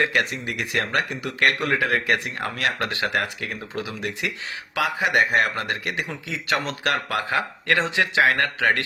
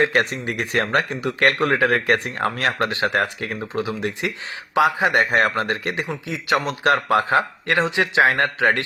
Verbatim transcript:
Catching দেখেছি আমরা, কিন্তু ক্যালকুলেটরের ক্যাচিং আমি আপনাদের সাথে আজকে কিন্তু প্রথম দেখছি। পাখা দেখায় আপনাদেরকে, দেখুন কি চমৎকার পাখা। এটা হচ্ছে চায়নার ট্র্যাডিশনাল